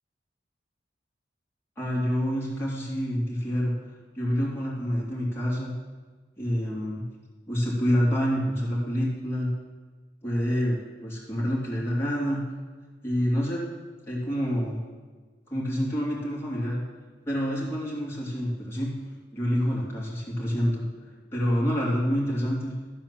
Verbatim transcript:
Ah, yo en ese caso sí difiero. Yo me quedo con la comodidad de mi casa. Em, Usted puede ir al baño, pausar la película, puede pues comer lo que le dé la gana y no sé, hay como, como que siento un ambiente muy familiar. Pero de vez en cuando sí me gusta el cine, pero sí, yo elijo la casa cien por ciento. Pero no, la verdad, muy interesante.